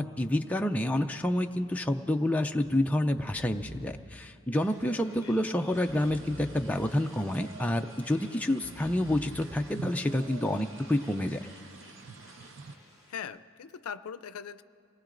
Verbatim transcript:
টিভির কারণে অনেক সময় কিন্তু শব্দগুলো আসলে দুই ধরনের ভাষায় মিশে যায়। জনপ্রিয় শব্দগুলো শহর আর গ্রামের কিন্তু একটা ব্যবধান কমায়। আর যদি কিছু স্থানীয় বৈচিত্র্য থাকে তাহলে সেটাও কিন্তু অনেকটুকুই কমে যায়। হ্যাঁ, কিন্তু তারপরেও দেখা যায়